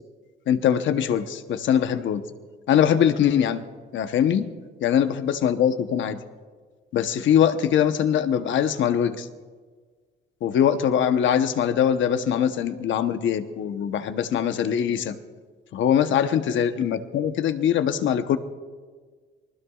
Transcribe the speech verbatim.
انت ما بتحبش ويجز بس انا بحب ويجز. انا بحب الاثنين يعني، يعني فاهمني. يعني انا بحب اسمع الباقي سلطان عادي، بس في وقت كده مثلا لا ببقى عايز اسمع الويجز، وفي وقت ببقى عامل- عايز اسمع لده ولا ده، بسمع مثلا لعمرو دياب، وبحب اسمع مثلا لإليسا. فهو مثلا عارف انت زي المكتبه كده كبيره بسمع لكل.